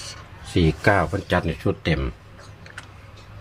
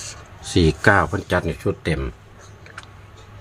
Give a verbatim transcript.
สี่เก้าเพิ่นจัดในชุดเต็ม